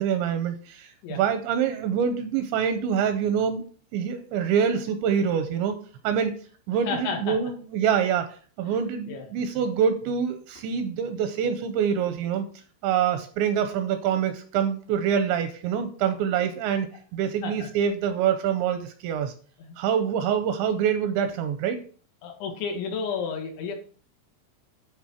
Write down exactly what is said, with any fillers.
environment. Yeah. Why? I mean, wouldn't it be fine to have, you know, y- real superheroes? You know, I mean, wouldn't it? Wou- yeah, yeah. Wouldn't Yeah. it be so good to see the, the same superheroes, you know, uh, spring up from the comics, come to real life, you know, come to life and basically save the world from all this chaos? How how how great would that sound, right? Uh, okay, you know, y- y-